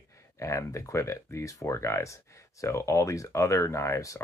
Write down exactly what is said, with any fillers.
and the Quivet, these four guys. So all these other knives